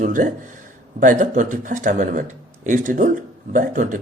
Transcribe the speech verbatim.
schedule रे by the twenty first amendment is scheduled by twenty